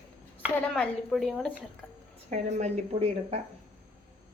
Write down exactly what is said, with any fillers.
ശകലം മല്ലിപ്പൊടിയും കൂടെ ചേർക്കാം. ശകലം മല്ലിപ്പൊടി എടുക്കാം.